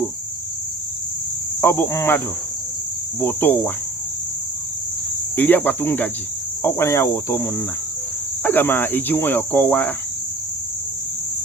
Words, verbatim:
ọ bụ mmadụ bụ ụtọ ụwa iri agbatu ngaji ọkwana ya wụ ụtọ ụmụnna. Aga m eji nwayọọ kọwaa